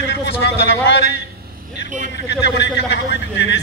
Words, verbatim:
كريم عثمان دلغواري يقول لك تبغى كده حوي